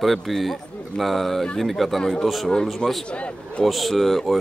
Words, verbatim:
Πρέπει να γίνει κατανοητό σε όλους μας πως ο